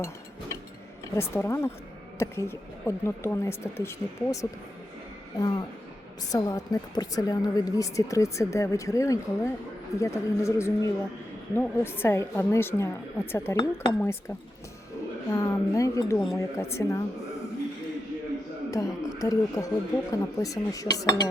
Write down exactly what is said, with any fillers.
в ресторанах такий однотонний естетичний посуд. Салатник порцеляновий двісті тридцять дев'ять гривень, але я так і не зрозуміла. Ну ось цей, а нижня оця тарілка, миска, невідомо яка ціна. Так, тарілка глибока, написано, що салат.